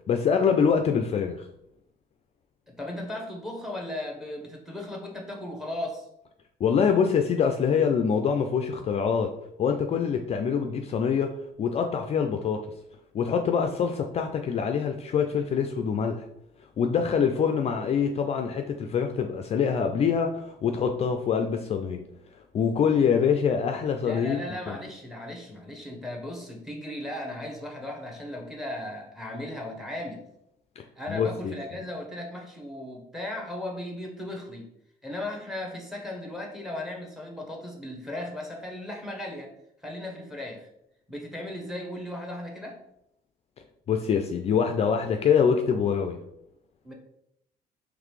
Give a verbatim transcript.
بس اغلب الوقت بالفراخ. طب انت بتعرف تطبخها ولا ب- بتطبخ لك وانت بتاكل وخلاص؟ والله بص يا سيدي، اصل هي الموضوع ما فيهوش اختراعات. هو انت كل اللي بتعمله بتجيب صينيه وتقطع فيها البطاطس، وتحط بقى الصلصه بتاعتك اللي عليها شويه فلفل اسود وملح، وتدخل الفرن مع ايه، طبعا حته الفراخ تبقى سالقها قبليها وتحطها في قلب الصينيه، وكل يا باشا احلى لا لا صينيه لا لا مكرونه. معلش، لا معلش معلش، انت بص بتجري، لا انا عايز واحده واحده عشان لو كده هعملها واتعامل. انا بص باكل في يا سيدي، الاجازه قلت لك محشي وبتاع، هو بي- بيطبخ لي. انما احنا في السكن دلوقتي لو هنعمل صينيه بطاطس بالفراخ مثلا، خلي اللحمه غاليه، خلينا في الفراخ. بتتعمل ازاي؟ قول لي واحده واحده كده. بص يا سيدي واحده واحده كده واكتب ورايا.